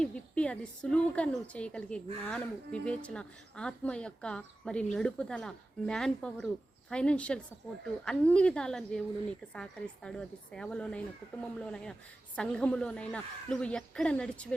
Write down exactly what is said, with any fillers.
విప్పి అది సులువుగా నువ్వు చేయగలిగే జ్ఞానము, వివేచన, ఆత్మ యొక్క మరి నడుపుదల, మ్యాన్ పవరు, ఫైనాన్షియల్ సపోర్టు, అన్ని విధాల దేవుడు నీకు సహకరిస్తాడు. అది సేవలోనైనా, కుటుంబంలోనైనా, సంఘములోనైనా, నువ్వు ఎక్కడ నడిచి